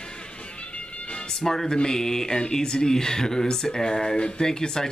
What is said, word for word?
smarter than me and easy to use. And thank you, Sci